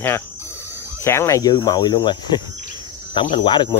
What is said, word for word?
ha. Sáng nay dư mồi luôn rồi. Tổng thành quả được mười